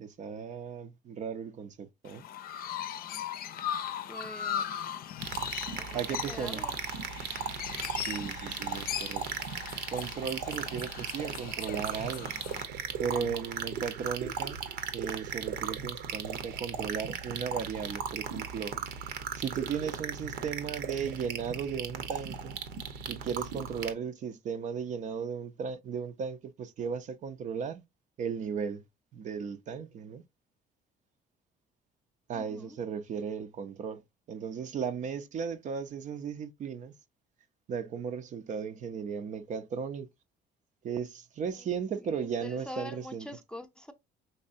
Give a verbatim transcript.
Está raro el concepto, ¿eh? Pues... ¿A qué te suena? Sí, sí, sí, es correcto. Control se refiere pues sí a controlar algo, pero en mecatrónica eh, se refiere principalmente a controlar una variable. Por ejemplo, si tú tienes un sistema de llenado de un tanque y quieres controlar el sistema de llenado de un, tra- de un tanque, pues ¿qué vas a controlar? El nivel del tanque, ¿no? A eso Ujú. se refiere el control. Entonces, la mezcla de todas esas disciplinas da como resultado ingeniería mecatrónica, que es reciente, pero ya no Es es tan saber muchas reciente. cosas.